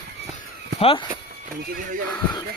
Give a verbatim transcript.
হ্যাঁ নিচে দিয়ে হয়ে যাবে